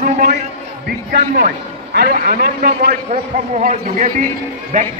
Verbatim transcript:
বিজ্ঞানময় আৰু আনন্দময় কোষসমূহৰ যোগেদি ব্যক্তি